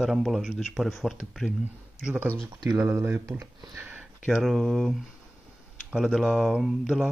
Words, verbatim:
Dar ambalajul, deci pare foarte premium. Nu știu dacă ați văzut cutiile alea de la Apple. Chiar alea de la, de la